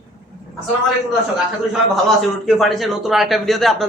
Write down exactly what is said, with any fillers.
আসসালামু আলাইকুম দর্শক, আশা করি সবাই ভালো আছেন। উটকি ফার্নিচার নতুন আরেকটা ভিডিওতে আপনাদের